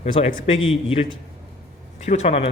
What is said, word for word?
그래서 x 빼기 이를 t로 치환하면